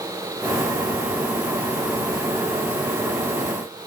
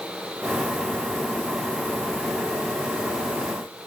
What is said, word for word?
(no speech)